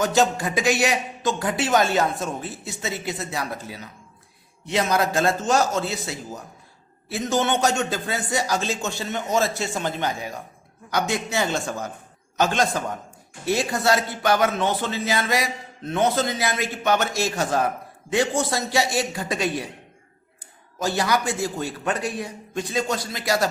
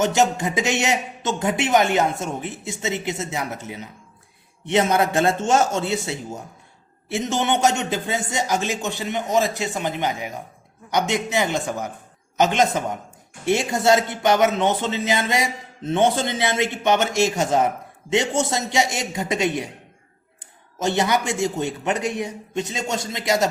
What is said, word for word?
और जब घट गई है तो घटी वाली आंसर होगी। इस तरीके से ध्यान रख लेना। ये हमारा गलत हुआ और ये सही हुआ। इन दोनों का जो डिफरेंस है अगले क्वेश्चन में और अच्छे समझ में आ जाएगा। अब देखते हैं अगला सवाल। अगला सवाल, एक हजार की पावर नौ सौ निन्यानवे, नौ सौ निन्यानवे की पावर एक हजार। देखो संख्या एक घट गई है और यहां पे देखो एक बढ़ गई है। पिछले क्वेश्चन में क्या था,